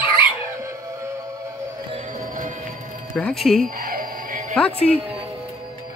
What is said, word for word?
Roxy, Foxy.